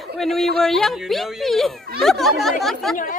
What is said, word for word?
When we were young, you know, you know.